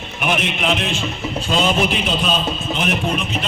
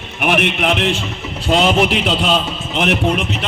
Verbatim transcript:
আমাদের ক্লাবের সভাপতি তথা আমাদের পৌরপিতা